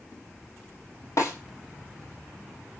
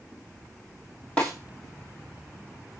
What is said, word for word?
(no speech)